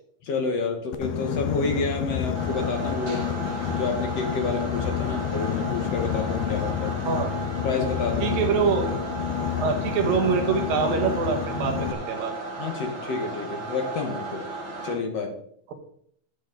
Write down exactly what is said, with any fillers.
चलो यार, तो फिर तो सब हो ही गया। मैं आपको बताता हूँ जो आपने केक के बारे में पूछा था ना, तो मैं पूछ कर बताता हूँ क्या होता है। हाँ प्राइस बता दो। ठीक है ब्रो, हाँ ठीक है ब्रो, मेरे को भी काम है ना थोड़ा, फिर बाद में करते हैं बात। हाँ ठीक ठीक है ठीक है, रखता हूँ। चलिए बाय।